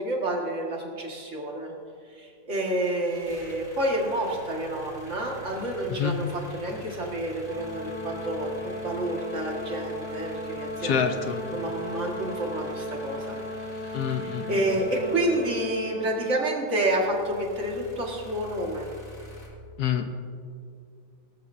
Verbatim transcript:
mio padre nella successione. E poi è morta mia nonna, a noi non ce l'hanno fatto neanche sapere, perché hanno fatto un valore dalla gente, perché mia zia certo. non ha manco informato questa cosa. Mm-hmm. E, e quindi praticamente ha fatto mettere tutto a suo nome. Mm.